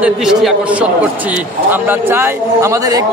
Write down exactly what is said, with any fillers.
দৃষ্টি আকর্ষণ করছি। আমরা চাই আমাদের